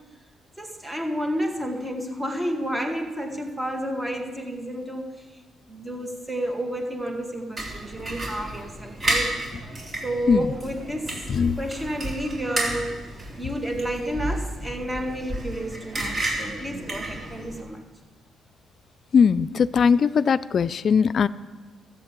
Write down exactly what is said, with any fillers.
Just I wonder sometimes why why it's such a fuss or why it's the reason to do say overthink on the simple solution and harm yourself, right? So with this question, I believe you're, you would enlighten us, and I'm really curious to know. So please go ahead. Thank you so much. Hmm. So thank you for that question.